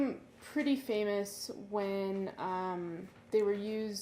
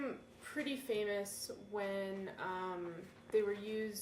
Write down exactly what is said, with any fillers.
Pretty famous when um, they were used